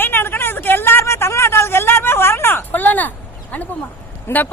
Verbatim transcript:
இதுக்கு எல்லாருமே தமிழ்நாட்டுக்கு எல்லாருமே வரணும் சொல்லணும் அனுப்புமா இந்த